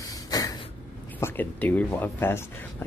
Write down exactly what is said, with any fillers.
Fucking dude walked past.